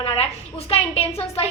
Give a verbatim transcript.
है, उसका इंटेंशन सही